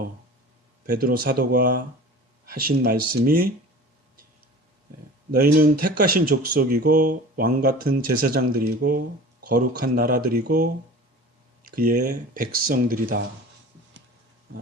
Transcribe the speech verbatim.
베드로 사도가 하신 말씀이 너희는 택하신 족속이고 왕같은 제사장들이고 거룩한 나라들이고 그의 백성들이다.